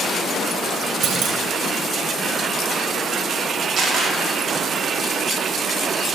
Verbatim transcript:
(no speech)